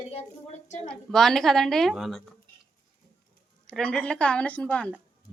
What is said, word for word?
బాగుంది కదండి, రెండిట్లో కాంబినేషన్ బాగుంది.